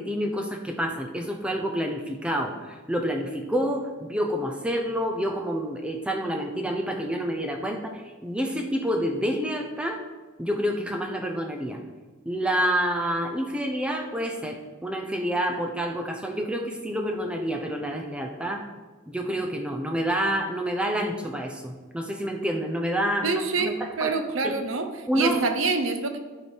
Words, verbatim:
y cosas que pasan. Eso fue algo planificado. Lo planificó, vio cómo hacerlo, vio cómo echarme una mentira a mí para que yo no me diera cuenta. Y ese tipo de deslealtad yo creo que jamás la perdonaría. La infidelidad puede ser una infidelidad porque algo casual. Yo creo que sí lo perdonaría, pero la deslealtad yo creo que no. No me da, no me da el ancho para eso. No sé si me entienden. No me da... Sí, no, sí, no me da, claro, claro, ¿no? Uno, y está bien, es lo que...